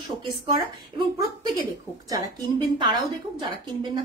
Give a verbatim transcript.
showcase করা এবং প্রত্যেকে দেখুক, যারা কিনবেন তারাও দেখুক, যারা কিনবেন না